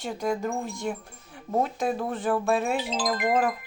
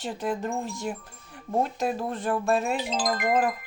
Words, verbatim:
Друзі, будьте дуже обережні, ворог